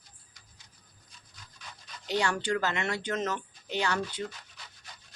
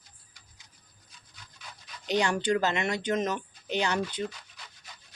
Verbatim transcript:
এই আমচুর বানানোর জন্য এই আমচুর